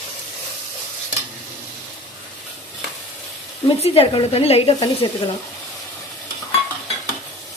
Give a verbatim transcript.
Mixie jar கழுவு தண்ணி லைட்டாக தண்ணி சேர்த்துக்கலாம்.